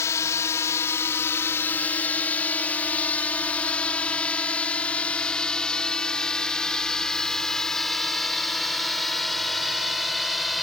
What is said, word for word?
(no speech)